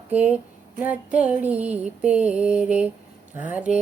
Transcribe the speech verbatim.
કે નથડી પહેરે. હારે